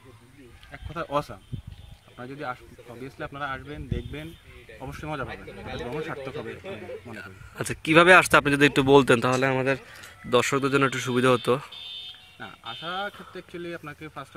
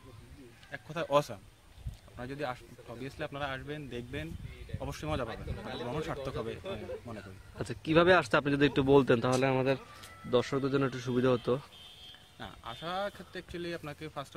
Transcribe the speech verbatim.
এক কথা অসাম। আপনারা যদি অবভিয়াসলি আপনারা আসবেন, দেখবেন, অবশ্যই মজা পাবেন, ভ্রমণ সার্থক হবে মনে করি। আচ্ছা, কীভাবে আসতে আপনি যদি একটু বলতেন তাহলে আমাদের দর্শকদের জন্য একটু সুবিধা হতো। না, আসার ক্ষেত্রে অ্যাকচুয়ালি আপনাকে ফার্স্ট